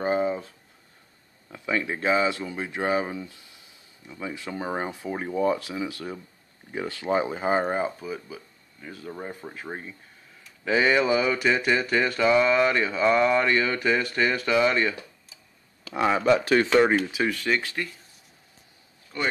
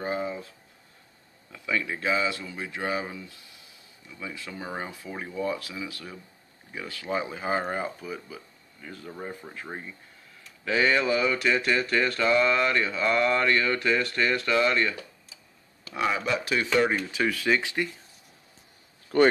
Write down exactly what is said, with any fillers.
drive. I think the guy's going to be driving, I think somewhere around forty watts in it, so he'll get a slightly higher output, but here's the reference reading. Hello, test, test, test, audio, audio, test, test, audio. Alright, about two thirty to two sixty.